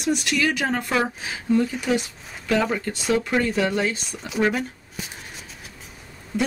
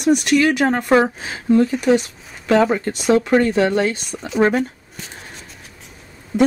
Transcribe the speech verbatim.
Christmas to you, Jennifer. And look at this fabric. It's so pretty, the lace ribbon.